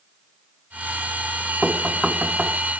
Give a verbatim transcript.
(no speech)